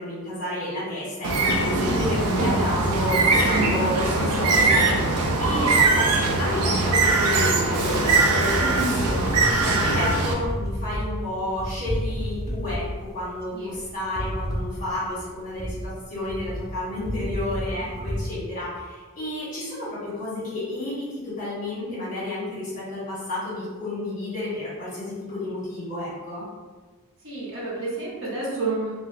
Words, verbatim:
di Casarena che è sempre così ti fai un po' scegli tu ecco, quando postare, quando non farlo, a seconda delle situazioni, della tua calma interiore, ecco, eccetera. E ci sono proprio cose che eviti totalmente, magari anche rispetto al passato, di condividere per qualsiasi tipo di motivo, ecco? Sì, allora per esempio adesso non